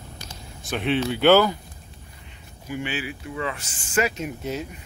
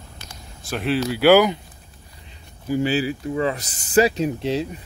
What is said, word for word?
So here we go. We made it through our second gate.